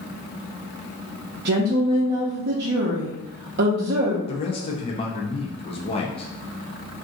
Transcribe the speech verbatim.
Gentlemen of the jury, observe. The rest of him underneath was white.